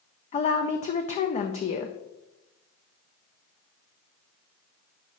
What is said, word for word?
Allow me to return them to you.